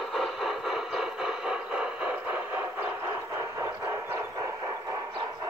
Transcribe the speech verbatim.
(no speech)